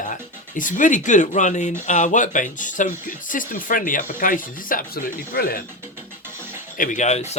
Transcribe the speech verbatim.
that. It's really good at running uh, Workbench, so system-friendly applications. It's absolutely brilliant. Here we go. So